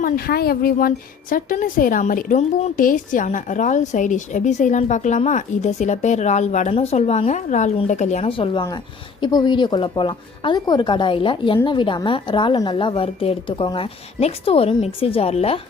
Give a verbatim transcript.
And hi every one, சட்டுன்னு செய்கிற மாதிரி ரொம்பவும் டேஸ்டியான இறால் சைட் டிஷ் எப்படி செய்யலான்னு பார்க்கலாமா? இதை சில பேர் இறால் வடனும் சொல்லுவாங்க, இறால் உண்டை கல்யாணம் சொல்லுவாங்க. இப்போ வீடியோக்குள்ளே போகலாம். அதுக்கு ஒரு கடாயில் எண்ணெய் விடாமல் இறாலை நல்லா வறுத்து எடுத்துக்கோங்க. நெக்ஸ்ட்டு ஒரு மிக்சி ஜாரில்